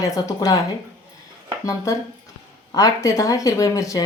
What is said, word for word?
याचा तुकडा आहे. नंतर आठ ते दहा हिरव्या मिरच्या